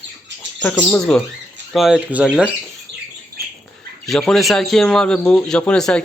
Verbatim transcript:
takımımız bu. Gayet güzeller. Japones erkeğim var ve bu Japones erkeğim